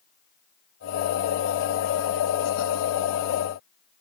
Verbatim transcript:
(no speech)